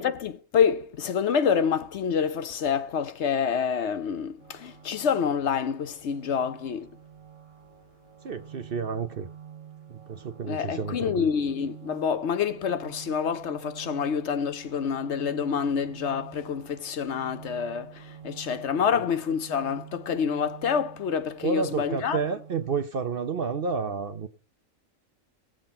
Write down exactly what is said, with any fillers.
Infatti poi secondo me dovremmo attingere forse a qualche... Ci sono online questi giochi? Sì, sì, sì, anche. Penso che non ci Eh, e siano problemi. quindi, vabbè, magari poi la prossima volta lo facciamo aiutandoci con delle domande già preconfezionate, eccetera. Ma ora come funziona? Tocca di nuovo a te oppure perché io ho Ora tocca a sbagliato? te e puoi fare una domanda